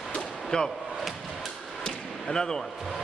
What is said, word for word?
Go. Another one.